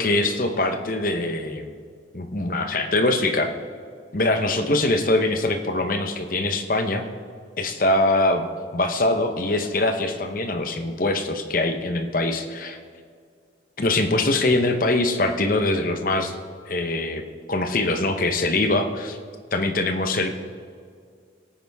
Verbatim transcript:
que esto parte de... una- o sea, te debo explicar. Verás, nosotros el estado de bienestar, por lo menos que tiene España, está basado y es gracias también a los impuestos que hay en el país. Los impuestos que hay en el país, partiendo desde los más eh, conocidos, ¿no? Que es el IVA, también tenemos el